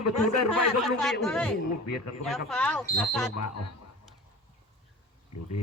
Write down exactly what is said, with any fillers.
ประตูได้หรือไม่ครับลูกนี้โอ้โหเบียดกันเข้าไปครับล็อกลงมาออกดูดิ